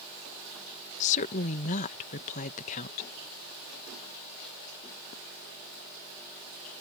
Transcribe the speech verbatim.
"Certainly not," replied the Count.